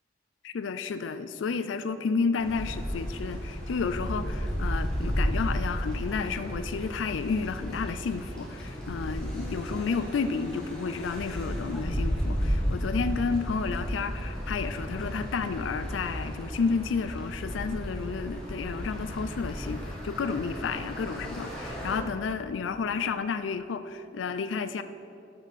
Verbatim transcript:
是的，是的，所以才说平平淡淡是最真。就有时候，呃，感觉好像很平淡的生活，其实它也孕育了很大的幸福。呃，有时候没有对比，你就不会知道那时候有多么的幸福。我昨天跟朋友聊天儿，他也说，他说他大女儿在就是青春期的时候，十三四岁的时候就得要让她操四个心，就各种逆反呀，各种什么。然后等到女儿后来上完大学以后，呃，离开了家。